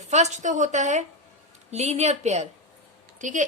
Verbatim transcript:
first तो होता है लीनियर पेयर, ठीक है,